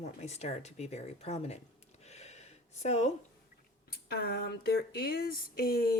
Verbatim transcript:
I want my star to be very prominent. So um, there is a